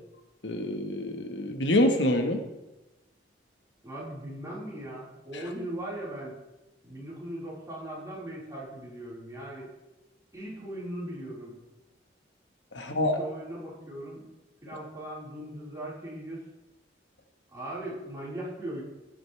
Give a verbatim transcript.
Ee, biliyor musun oyunu? Abi bilmem mi ya? O oyunu var ya, ben bin dokuz yüz doksanlardan beri takip ediyorum. Yani ilk oyununu biliyorum. İkinci oyununa bakıyorum. Filan falan, dımdızlar şey gidiyorsun. Abi manyak bir oyun.